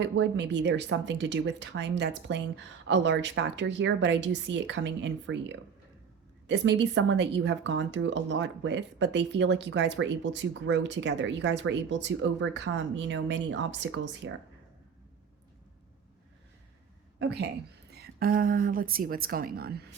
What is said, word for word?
it would. Maybe there's something to do with time that's playing a large factor here, but I do see it coming in for you. This may be someone that you have gone through a lot with, but they feel like you guys were able to grow together. You guys were able to overcome, you know, many obstacles here. Okay, uh, let's see what's going on.